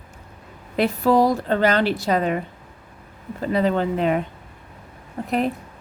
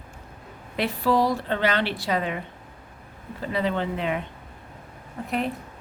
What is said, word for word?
They fold around each other. Put another one there. Okay,